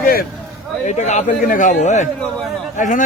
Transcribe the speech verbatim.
এইটাকে আপেল কিনে খাবো, হ্যাঁ।